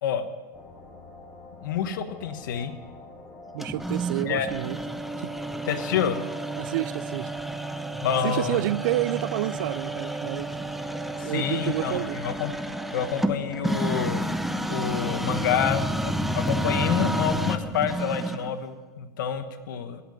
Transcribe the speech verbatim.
Ó, Mushoku Tensei. Mushoku Tensei, eu é. gosto muito. Você assistiu? Assiste, assiste. Oh. Assiste assim, eu digo que ele tá pra lançar, né? Sim, eu, não, eu acompanhei o, o mangá, acompanhei algumas partes da light novel, então, tipo,